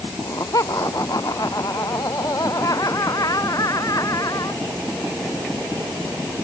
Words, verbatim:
(no speech)